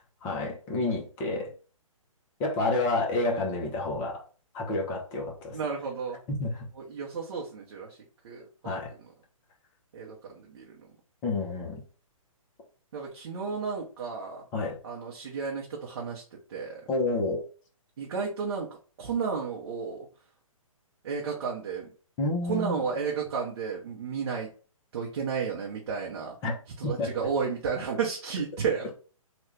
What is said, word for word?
はい、見に行って、やっぱあれは映画館で見た方が迫力あってよかったです。なるほど。良さそうですね、ジュラシックパークの映画館で見るのも。うんうん。なんか昨日なんか、はい、あの知り合いの人と話してて、意外となんかコナンを映画館で、コナンは映画館で見ないといけないよねみたいな人たちが多いみたいな話聞いて。